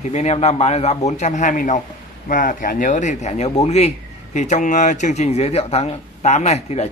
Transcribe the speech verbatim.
thì bên em đang bán giá bốn trăm hai mươi nghìn đồng. Và thẻ nhớ thì thẻ nhớ bốn gi ga bai. Thì trong uh, chương trình giới thiệu tháng tám này thì để